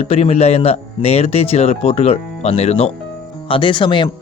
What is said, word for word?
താല്പര്യമില്ല എന്ന നേരത്തെ ചില റിപ്പോർട്ടുകൾ വന്നിരുന്നു. അതേസമയം